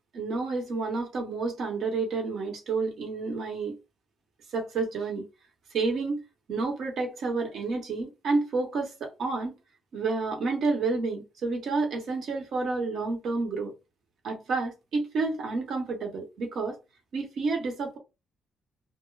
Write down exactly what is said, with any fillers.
No is one of the most underrated milestone in my success journey. Saving no protects our energy and focus on well- mental well-being, so which are essential for our long-term growth. At first, it feels uncomfortable because we fear disappointment